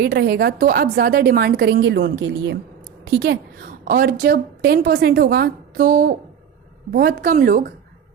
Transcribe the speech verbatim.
Rate रहेगा तो आप ज़्यादा डिमांड करेंगे लोन के लिए, ठीक है। और जब टेन परसेंट होगा तो बहुत कम लोग